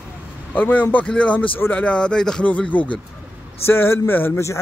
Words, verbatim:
المهم باك اللي راه مسؤول على هذا يدخلوه في الجوجل، ساهل ماهل ماشي